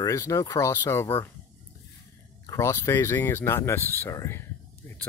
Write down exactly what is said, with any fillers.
There is no crossover. Cross phasing is not necessary.